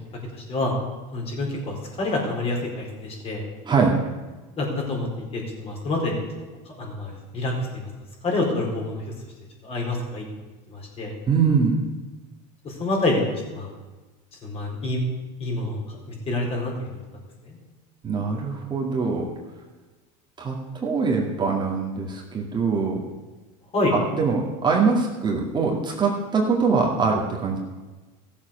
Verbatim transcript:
きっかけとしては、その自分結構疲れが溜まりやすい体質でして、はい。だだと思っていて、ちょっと、ま、そのあたりでちょっと、かあの、まあ、リラックスと言いますか、疲れを取る方法の一つとして、ちょっとアイマスクがいいと思ってまして、うーん。ちょっとそのあたりでちょっと、まあ、ちょっと、まあ、いいいいものをか見つけられたらなというふうに思ったんですね。なるほど。例えばなんですけど、あ、はい。でも、アイマスクを使ったことはあるって感じ？